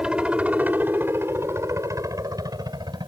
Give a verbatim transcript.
(no speech)